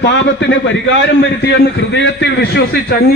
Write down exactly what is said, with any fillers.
പാപത്തിന് പരിഹാരം വരുത്തിയെന്ന് ഹൃദയത്തിൽ വിശ്വസിച്ച്